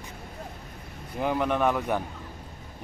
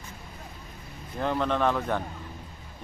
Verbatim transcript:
Sino yung mananalo dyan?